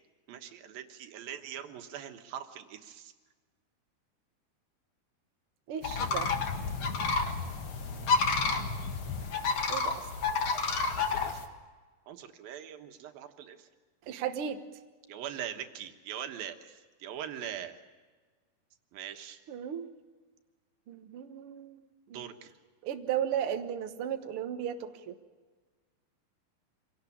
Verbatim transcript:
ماشي، التي الذي يرمز لها الحرف الاف. ايش ده؟ عنصر كيميائي يرمز له بحرف الاف. الحديد. يا ولا ذكي، يا ولا يا ولا ماشي. دورك. ايه الدولة اللي نظمت اولمبيا طوكيو؟